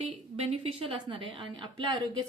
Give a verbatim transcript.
ती बेनिफिशियल असणार आहे आणि आपल्या आरोग्यासाठी